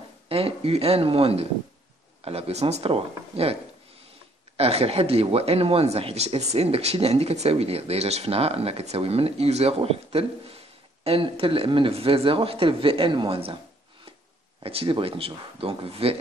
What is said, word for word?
ان يو ان موان دو على بيسونس ثلاثة ياك. اخر حد اللي هو ان موان واحد حيت اس ان داكشي اللي عندي كتساوي ليه ديجا شفناها انها كتساوي من يو صفر حتى ان من في صفر حتى في ان موان واحد. هادشي اللي بغيت نشوف. دونك في